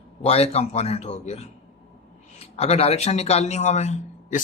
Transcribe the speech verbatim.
Y component हो गया। अगर डायरेक्शन निकालनी हो हमें